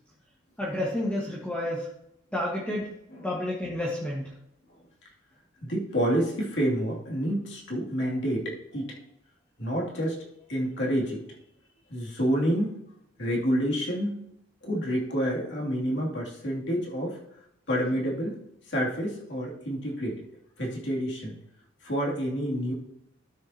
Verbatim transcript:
Addressing this requires targeted public investment. The policy framework needs to mandate it, not just encourage it. Zoning regulation could require a minimum percentage of permeable surface or integrated vegetation for any new